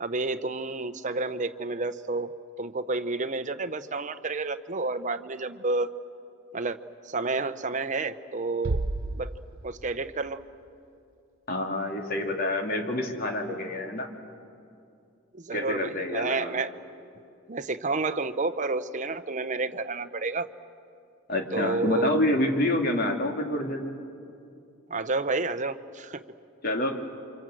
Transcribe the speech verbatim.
अभी तुम इंस्टाग्राम देखने में व्यस्त हो, तुमको कोई वीडियो मिल जाता है, बस डाउनलोड करके रख लो और बाद में जब मतलब समय समय है तो बस उसके एडिट कर लो। हाँ हाँ, ये सही बताया, मेरे को भी सिखाना लेकिन ये है ना, कैसे जरूर भाई, करते हैं क्या। मैं मैं हाँ। मैं सिखाऊंगा तुमको, पर उसके लिए ना तुम्हें मेरे घर आना पड़ेगा। अच्छा तो बताओ, अभी अभी फ्री हो गया, मैं आता हूँ फिर थोड़ी देर में। आ जाओ भाई, आ जाओ। चलो।